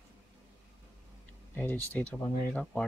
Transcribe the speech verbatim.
United States of America, quarter